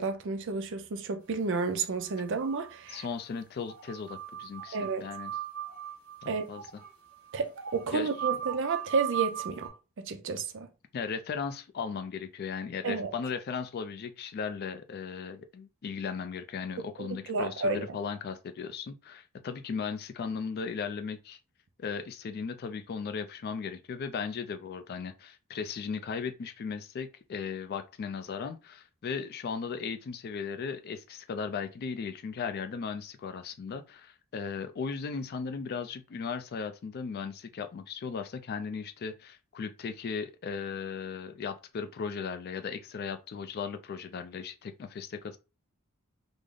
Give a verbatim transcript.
odaklı mı çalışıyorsunuz çok bilmiyorum son senede ama Son sene tez, tez odaklı bizimkisi. evet. Yani daha E, fazla. te- o Ya, konuda mesela tez yetmiyor açıkçası. ya referans almam gerekiyor yani. Ya ref- bana Evet, referans olabilecek kişilerle e, ilgilenmem gerekiyor. Yani okulumdaki kesinlikle profesörleri öyle. falan kastediyorsun. Ya tabii ki mühendislik anlamında ilerlemek e, istediğimde tabii ki onlara yapışmam gerekiyor ve bence de bu arada hani prestijini kaybetmiş bir meslek e, vaktine nazaran ve şu anda da eğitim seviyeleri eskisi kadar belki de iyi değil. Çünkü her yerde mühendislik var aslında. E, o yüzden insanların birazcık üniversite hayatında mühendislik yapmak istiyorlarsa kendini işte kulüpteki e, yaptıkları projelerle ya da ekstra yaptığı hocalarla projelerle işte Teknofest'e